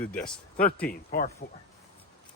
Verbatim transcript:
This thirteen, par four.